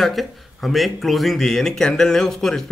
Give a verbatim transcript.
आके हमें एक क्लोजिंग दी है, यानी कैंडल ने उसको